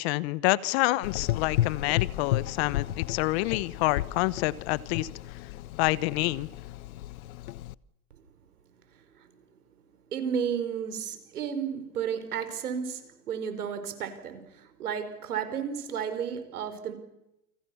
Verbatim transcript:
That sounds like a medical exam. It- It's a really hard concept, at least by the name. It means inputting accents when you don't expect them, like clapping slightly off the